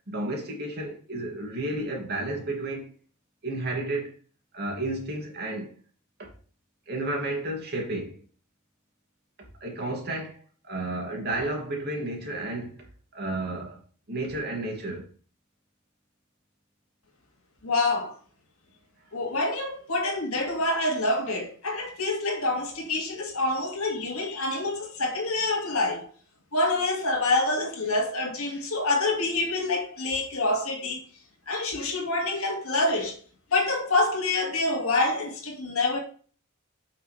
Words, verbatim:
Domestication is really a balance between inherited uh, instincts and environmental shaping, a constant uh, dialogue between nature and uh, nature and nature. Wow. W- When you put in that word, I loved it. And it feels like domestication is almost like giving animals a second layer of life. One way survival is less urgent, so other behavior like play, curiosity, and social bonding can flourish. But the first layer, their wild instinct never